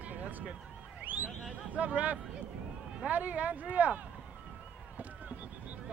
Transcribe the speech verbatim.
Okay, that's good. What's up, ref? Maddie, Andrea.